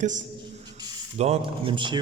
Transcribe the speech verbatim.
كس. دونك نمشيو